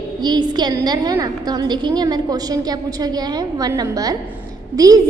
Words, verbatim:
ये इसके अंदर है ना, तो हम देखेंगे हमारे क्वेश्चन क्या पूछा गया है। One number, these